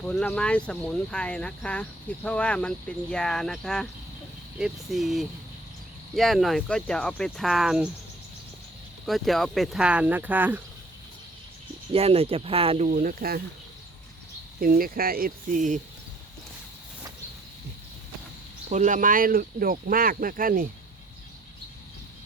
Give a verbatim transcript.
ผลไม้สมุนไพรนะคะที่เพราะว่ามันเป็นยานะคะ เอฟ ซี ย่าหน่อยก็จะเอาไปทานก็จะเอาไปทานนะคะย่าหน่อยจะพาดูนะคะเห็นไหมคะ เอฟ ซี ผลไม้ดกมากนะคะนี่